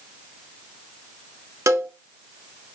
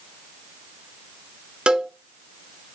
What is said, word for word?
(no speech)